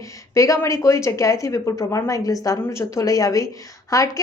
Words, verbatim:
ભેગા મળી કોઈ જગ્યાએથી વિપુલ પ્રમાણમાં ઇંગ્લિશ દારૂનો જથ્થો લઈ આવી હાટકે